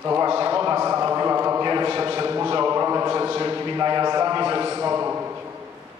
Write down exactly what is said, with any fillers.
To właśnie ona stanowiła to pierwsze przedmurze obrony przed wszelkimi najazdami ze wschodu.